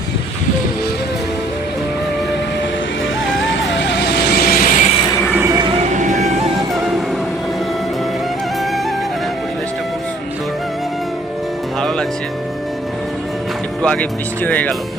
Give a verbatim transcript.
পরিবেশটা খুব সুন্দর, ভালো লাগছে। একটু আগে বৃষ্টি হয়ে গেল।